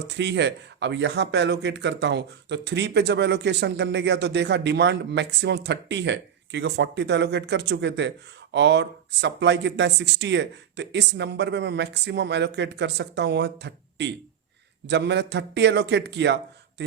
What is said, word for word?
Three है। अब यहाँ पे एलोकेट करता हूँ तो थ्री पे जब एलोकेशन करने गया तो देखा डिमांड मैक्सिमम थर्टी है, क्योंकि फोर्टी तो एलोकेट कर चुके थे और सप्लाई कितना है सिक्सटी है, तो इस नंबर पे मैं मैक्सिमम एलोकेट कर सकता हूँ वो है थर्टी। जब मैंने थर्टी एलोकेट किया तो